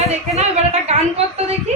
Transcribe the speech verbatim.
দেখে না, এবার একটা গান করতো দেখি।